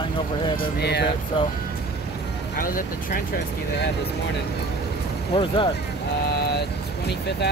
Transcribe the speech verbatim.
overhead every yeah. little bit, so. I was at the trench rescue they had this morning. Where was that? Uh, twenty-fifth Avenue.